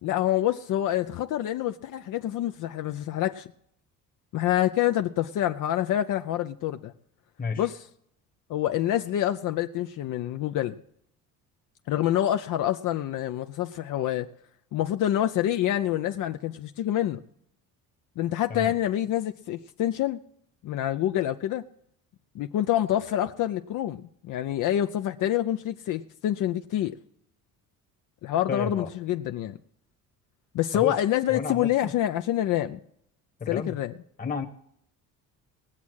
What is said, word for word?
لا هو بص، هو خطر لانه بيفتح لك حاجات المفروض ما تفتح- ما تفتحلكش. ما احنا هنتكلم انت بالتفصيل عن الحوار، انا فاهمك انا حوار التور ده. ماشي. بص، هو الناس ليه اصلا بدات تمشي من جوجل، رغم ان هو اشهر اصلا متصفح، هو المفروض ان هو سريع يعني، والناس ما عندها كانتش بتشتكي منه. ده انت حتى تمام. يعني لما تيجي تنزل اكستنشن من على جوجل او كده، بيكون طبعا متوفر اكتر لكروم، يعني اي متصفح تاني ما يكونش ليك اكستنشن دي كتير. الحوار ده برضه فاهم اه. منتشر جدا يعني. بس طب هو بص، الناس هو بدات انا تسيبه عن ليه؟ عشان نفسي عشان الرام. سلك الرام. الرام. انا عن